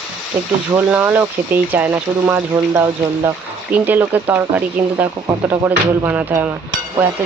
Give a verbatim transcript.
একটু ঝোল না হলেও খেতেই চায় না, শুধু মা ঝোল দাও ঝোল দাও। তিনটে লোকের তরকারি কিন্তু দেখো কতটা করে ঝোল বানাতে হয় আমার। ও এত